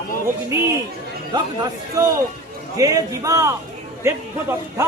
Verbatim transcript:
অগ্নি দগ্ধস্য যে জীবা দেব্যদগ্ধ